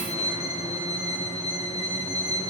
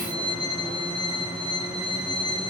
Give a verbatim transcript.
(no speech)